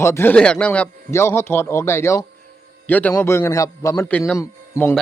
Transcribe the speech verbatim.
ถอดเธอแรกนะครับเดี๋ยวเขาถอดออกได้เดี๋ยวเดี๋ยวจะมาเบิ่งกันครับว่ามันเป็นน้ำมอง